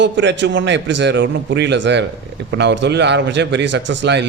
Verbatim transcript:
பெரிய அச்சீவ்மெண்ட்னா எப்படி சார்? ஒன்றும் புரியல சார். இப்போ நான் ஒரு தொழில் ஆரம்பித்தேன், பெரிய சக்ஸஸ்லாம் இல்லை.